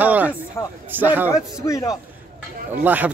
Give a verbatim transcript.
الصحة الصحة بعد السويلة الله يحفظك.